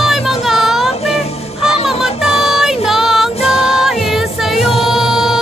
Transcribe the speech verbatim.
Ay, mga